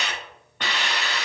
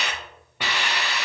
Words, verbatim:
(no speech)